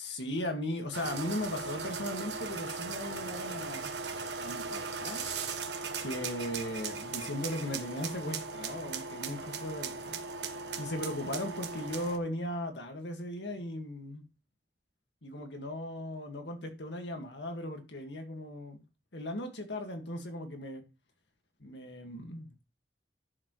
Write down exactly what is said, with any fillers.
Sí, a mí, o sea, a mí no me pasó personalmente, pero sí me que diciéndole que me tenían secuestrado, que nunca fue. Y se preocuparon porque yo venía tarde ese día y, y como que no, no contesté una llamada, pero porque venía como en la noche tarde, entonces como que me, me,